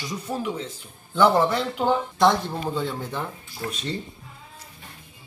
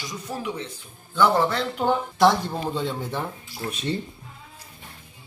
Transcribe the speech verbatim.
sul fondo questo, lavo la pentola, taglio i pomodori a metà, così,